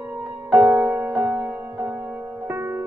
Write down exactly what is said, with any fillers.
(no speech)